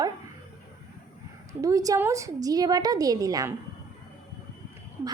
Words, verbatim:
দুই চামচ জিরে বাটা দিয়ে দিলাম।